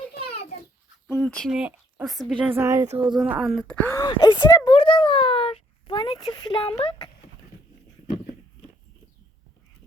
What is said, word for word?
Bunun içine nasıl bir rezalet olduğunu anlat. Esra buradalar. Vanity falan bak.